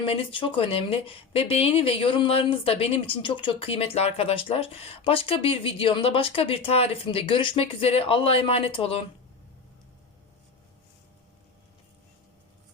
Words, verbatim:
Beğenmeniz çok önemli ve beğeni ve yorumlarınız da benim için çok çok kıymetli arkadaşlar. Başka bir videomda, başka bir tarifimde görüşmek üzere. Allah'a emanet olun.